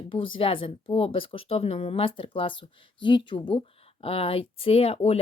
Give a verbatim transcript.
був зв'язаний по безкоштовному мастер-класу з Ютубу. Це Оля